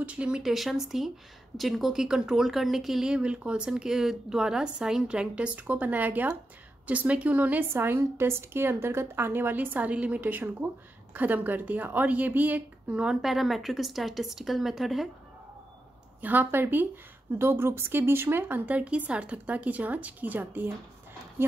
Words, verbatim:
कुछ लिमिटेशंस थी जिनको कि कंट्रोल करने के लिए विल कॉल्सन के द्वारा साइन रैंक टेस्ट को बनाया गया, जिसमें कि उन्होंने साइन टेस्ट के अंतर्गत आने वाली सारी लिमिटेशन को ख़त्म कर दिया। और ये भी एक नॉन पैरामेट्रिक स्टैटिस्टिकल मेथड है। यहाँ पर भी दो ग्रुप्स के बीच में अंतर की सार्थकता की जांच की जाती है।